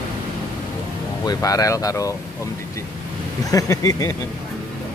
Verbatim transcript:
Kowe Farel karo Om Didi.